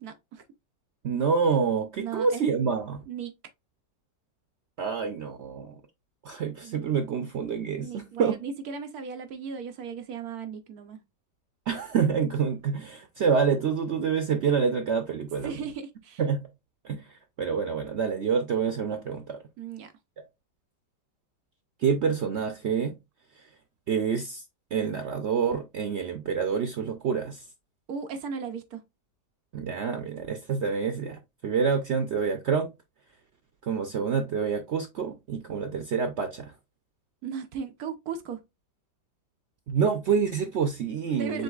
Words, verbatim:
No, No, ¿qué, no, cómo se es llama? Nick. Ay, no. Ay, pues siempre me confundo en eso. Nick. Bueno, yo ni siquiera me sabía el apellido, yo sabía que se llamaba Nick nomás. Como que- Se vale, tú, tú, tú debes cepillar la letra de cada película, pues. Sí. Pero bueno, bueno, dale, yo te voy a hacer una pregunta ahora. Ya. ¿Qué personaje es el narrador en El Emperador y sus locuras? Uh, esa no la he visto. Ya, mira, esta también es ya. Primera opción te doy a Kronk, como segunda te doy a Cusco y como la tercera Pacha. No tengo. Cusco. No puede ser De posible.